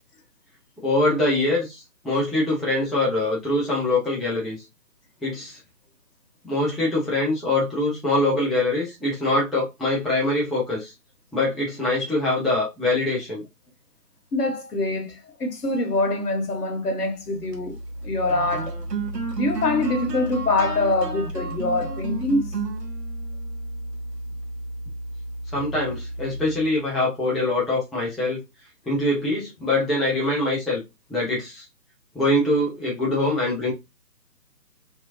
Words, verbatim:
Over the years, mostly to friends or uh, through some local galleries. It's mostly to friends or through small local galleries. It's not uh, my primary focus, but it's nice to have the validation. That's great. It's so rewarding when someone connects with you, your art. Do you find it difficult to part uh, with the, your paintings? Sometimes, especially if I have poured a lot of myself into a piece, but then I remind myself that it's going to a good home and bring